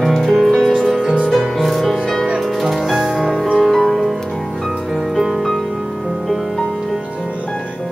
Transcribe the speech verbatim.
(no speech)